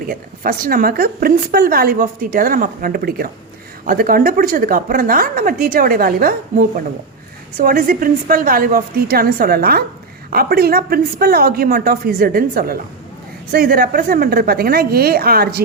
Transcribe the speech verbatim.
First நமக்கு principal value of theta தான் நம்ம கண்டுபிடிக்கிறோம். அது கண்டுபிடிச்சதுக்கு அப்புறம் தான் நம்ம தீட்டாவுடைய வேல்யூவை மூவ் பண்ணுவோம். So what is the principal value of தீட்டான்னு சொல்லலாம். அப்படி இல்லைனா பிரின்சிபல் ஆர்கியூமெண்ட் ஆஃப் இசட்னு சொல்லலாம். ஸோ இதை ரெப்ரசென்ட் பண்ணுறது பார்த்தீங்கன்னா ஏஆர்ஜி